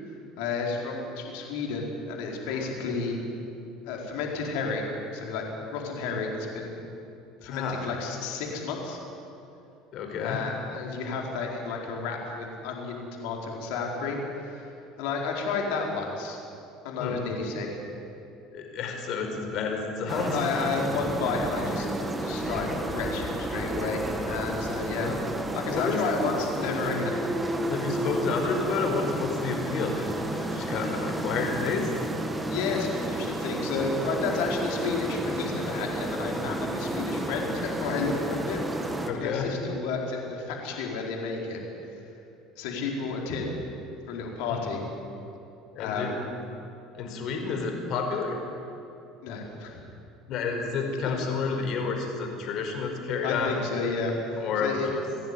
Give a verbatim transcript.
Uh, it's from it's from Sweden, and it's basically uh, fermented herring. So like rotten herring that's been fermenting ah. for like six months. Okay. Uh, and you have that in like a wrap with onion, tomato, and sour cream. And I, I tried that once, and I was nearly sick. Yeah, so it's as bad as it sounds. I had one bite, and I was just like wretched straight away. And so, yeah, like I said, I tried it once, never again. Have you spoken to others about it? What's, what's the appeal? Just kind of an acquired taste? Yes, interesting thing. So my dad's actually Swedish because I had I found out Swedish bread was quite okay. My sister worked at the factory where they make it. So she brought a tin for a little party. And um, in Sweden, is it popular? No. No, is it kind of similar to the eel where it's just a tradition that's carried out? I think so, yeah. Or so